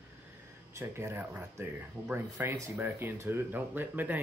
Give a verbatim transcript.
Check that out right there. We'll bring Fancy back into it. Don't let me down.